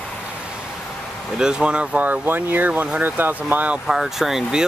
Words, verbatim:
It is one of our one year, one hundred thousand mile powertrain vehicles.